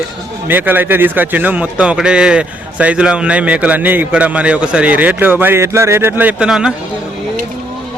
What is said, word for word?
మేకలు అయితే తీసుకొచ్చిండు. మొత్తం ఒకటే సైజులో ఉన్నాయి మేకలన్నీ ఇక్కడ. మరి ఒకసారి రేట్లు మరి ఎట్లా రేట్ ఎట్లా చెప్తున్నావు అన్న?